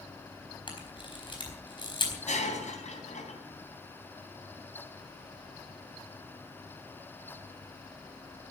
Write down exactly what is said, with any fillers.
(no speech)